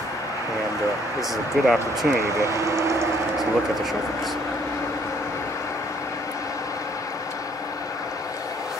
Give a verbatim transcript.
And uh, this is a good opportunity to, to look at the shoulders.